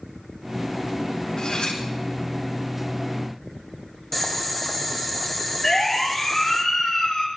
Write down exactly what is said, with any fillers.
(no speech)